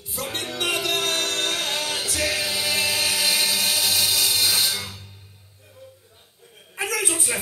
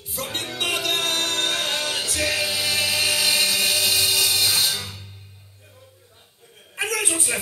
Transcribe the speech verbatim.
From the mother and raise what's left.